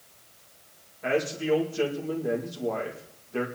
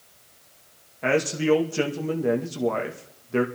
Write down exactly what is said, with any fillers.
As to the old gentleman and his wife,